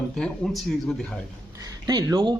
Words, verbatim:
हैं उन चीज़ों को दिखाएगा। नहीं, लोगों